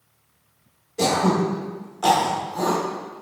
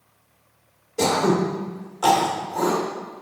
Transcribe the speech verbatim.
(no speech)